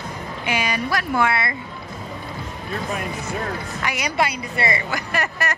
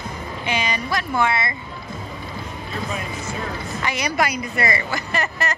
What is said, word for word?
And one more. You're buying dessert. I am buying dessert.